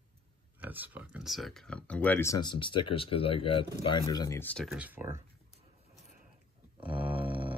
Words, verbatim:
That's fucking sick. I'm, I'm glad you sent some stickers because I got binders I need stickers for. Uh,